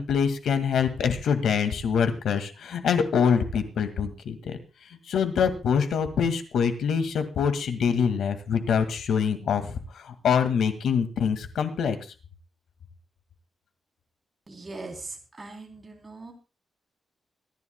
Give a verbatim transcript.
place can help students, workers, and old people together. So the post office quietly supports daily life without showing off or making things complex. Yes, and you know,